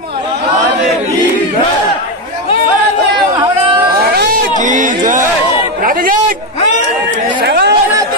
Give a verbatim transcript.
की जय।